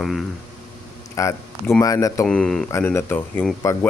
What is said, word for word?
Um, at gumana tong ano na to, yung pag